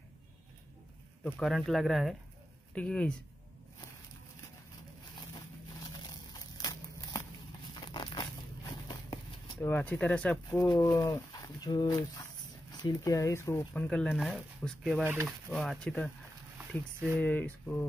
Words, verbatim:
तो करंट लग रहा है, ठीक है गाइस। तो अच्छी तरह से आपको जो सील किया है इसको ओपन कर लेना है। उसके बाद इसको अच्छी तरह ठीक से इसको